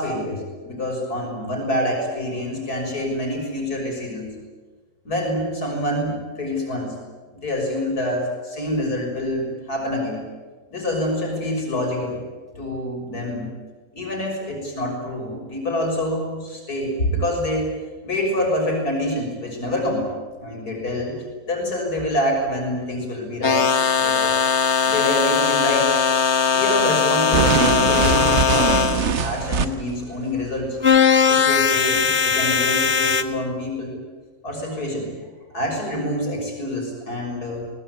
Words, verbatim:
failures, because on one bad experience can shape many future decisions. When someone fails once, they assume the same result will happen again. This assumption feels logical to them, even if it's not true. People also stay because they wait for perfect conditions which never come. I mean, they tell themselves they will act when things will be right. They really feel like fear of responsibility makes actions means owning results. If they say we can blame situation on people or situation, action removes excuses and uh,